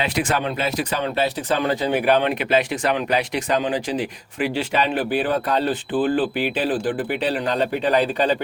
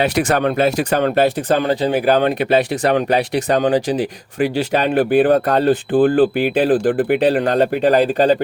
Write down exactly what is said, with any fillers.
Plastic సామాన్ plastic సామాన్ plastic సామాన్ వచ్చింది. మీ గ్రామానికి ప్లాస్టిక్ సామాన్ ప్లాస్టిక్ సామాన్ వచ్చింది. ఫ్రిడ్జ్ స్టాండ్లు, బీరువా కాళ్ళు, స్టూళ్ళు, పీటలు, దొడ్డు పీటలు, నల్ల పీటలు, ఐదు కాళ్ళ